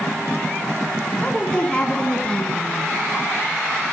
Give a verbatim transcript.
I think they have it in the timeline.